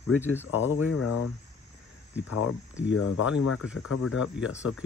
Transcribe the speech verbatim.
ridges all the way around. The power, the uh, volume markers are covered up. You got sub